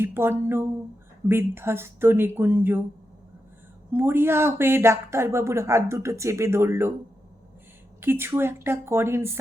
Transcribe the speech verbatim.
বিপন্ন বিধ্বস্ত নিকুঞ্জ। মরিয়া হয়ে ডাক্তারবাবুর হাত দুটো চেপে ধরল। কিছু একটা করেন